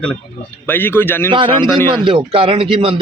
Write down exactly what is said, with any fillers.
ਬਾਈ ਜੀ ਕੋਈ ਜਾਨੀ ਨੁਕਸਾਨ ਤਾਂ ਨਹੀਂ ਹੋਇਆ? ਕਾਰਨ ਕੀ ਮੰਨਦੇ ਹੋ? ਕਾਰਨ ਕੀ ਮੰਨਦੇ